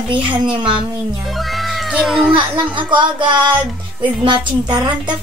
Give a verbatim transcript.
Sabihan ni mami niya. Kinuha lang ako agad with matching taranta